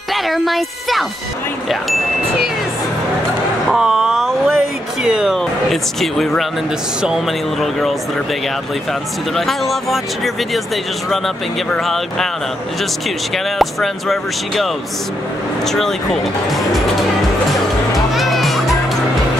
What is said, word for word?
better myself. Yeah. Cheers. Aw, way cute. It's cute. We run into so many little girls that are big Adley fans too. They're like, I love watching your videos. They just run up and give her a hug. I don't know. It's just cute. She kind of has friends wherever she goes. It's really cool.